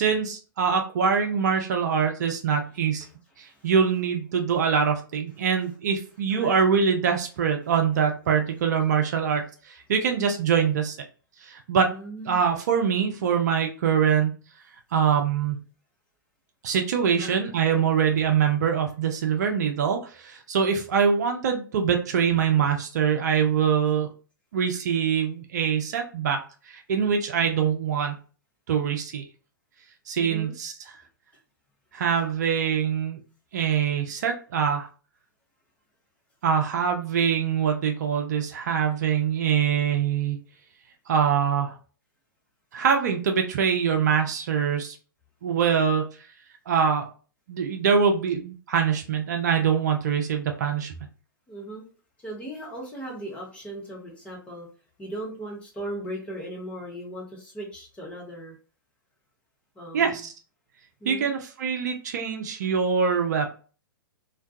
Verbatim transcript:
Since uh, acquiring martial arts is not easy, you'll need to do a lot of things. And if you are really desperate on that particular martial arts, you can just join the set. But Mm. uh, for me, for my current um, situation, I am already a member of the Silver Needle. So if I wanted to betray my master, I will receive a setback in which I don't want to receive. Mhm. Since having a set, uh, uh having what they call this, having a uh having to betray your masters will uh th- there will be punishment, and I don't want to receive the punishment. Mm-hmm. So do you also have the option? So, for example, you don't want Stormbreaker anymore. You want to switch to another. Um. Yes, you Mhm. can freely change your weapon.